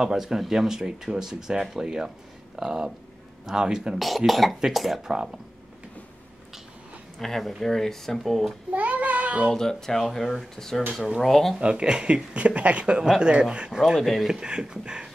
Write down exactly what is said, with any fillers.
It's going to demonstrate to us exactly uh, uh, how he's going to he's going to fix that problem. I have a very simple rolled up towel here to serve as a roll. Okay, get back over Uh-oh. there. Roll it, baby.